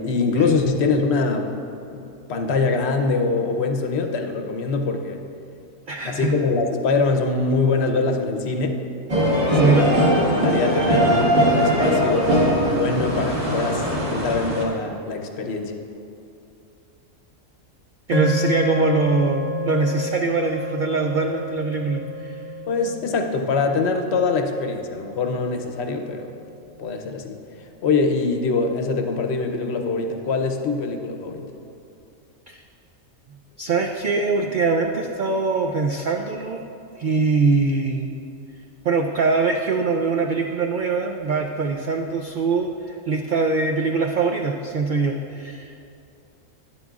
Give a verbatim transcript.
incluso si tienes una pantalla grande o, o buen sonido, te lo recomiendo porque así como las Spider-Man son muy buenas verlas en el cine, sí, me gustaría tener un espacio bueno para que puedas disfrutar de toda la, la experiencia. Pero eso sería como lo, lo necesario para disfrutarla totalmente la película. Pues exacto, para tener toda la experiencia. A lo mejor no necesario, pero puede ser así. Oye, y digo, esa te compartí mi película favorita. ¿Cuál es tu película favorita? ¿Sabes qué? Últimamente he estado pensándolo y... Bueno, cada vez que uno ve una película nueva va actualizando su lista de películas favoritas, siento yo.